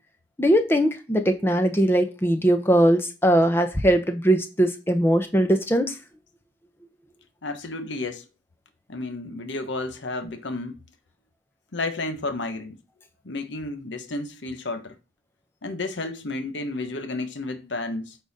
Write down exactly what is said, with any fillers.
Do you think the technology like video calls uh, has helped bridge this emotional distance? Absolutely, yes. I mean, video calls have become lifeline for migrants, making distance feel shorter. And this helps maintain visual connection with parents.